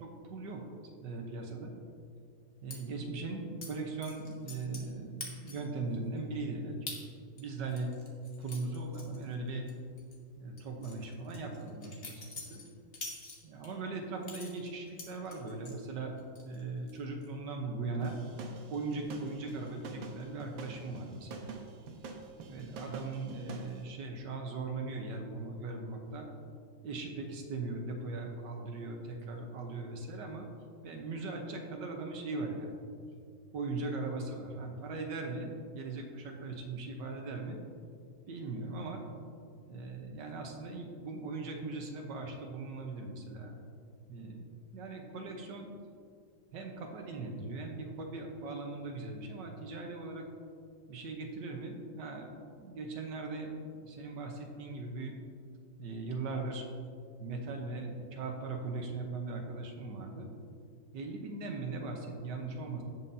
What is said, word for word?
Çok tool yok e, piyasada. E, geçmişin koleksiyon e, yöntemlerinden biriydi belki. Biz de hani pulumuz oldu ama ben öyle bir e, toplama işi falan yapmadım. Ama böyle etrafında ilginç kişilikler var böyle. Mesela e, çocukluğundan bu yana oyuncak oyuncak araba bir arkadaşım var mesela. Evet, adamın e, şey şu an zorlanıyor yer bulmak, yer bulmakta. Eşi pek istemiyor, depoya aldırıyor, tekrar alıyor vesaire ama ben müze açacak kadar adamın şeyi var yani. Oyuncak arabası var. Yani para eder mi? Gelecek kuşaklar için bir şey ifade eder mi? Bilmiyorum ama e, yani aslında ilk bu oyuncak müzesine bağışta bulunulabilir mesela. E, yani koleksiyon hem kafa dinlendiriyor hem bir hobi bağlamında güzel bir şey ama ticari olarak bir şey getirir mi? Ha, geçenlerde senin bahsettiğin gibi büyük e, yıllardır metal ve kağıt para koleksiyonu yapan bir arkadaşım vardı. elli binden mi ne bahsetti? Yanlış olmasın.